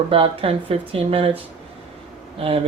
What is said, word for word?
about ten fifteen minutes, and